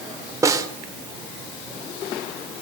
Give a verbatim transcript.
(no speech)